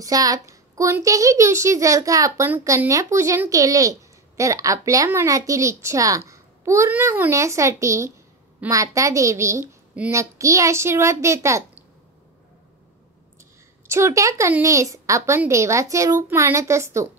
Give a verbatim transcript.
सात कोणत्याही दिवशी जर का आपण कन्यापूजन केले तर आपल्या मनातील इच्छा पूर्ण होण्यासाठी माता देवी नक्की आशीर्वाद देतात. छोट्या कन्येस आपण देवाचे रूप मानत असतो.